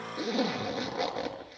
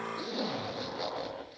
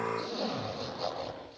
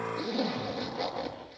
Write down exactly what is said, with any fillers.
(no speech)